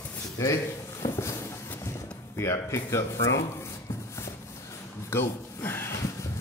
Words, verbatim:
Okay, we got picked up from Goat.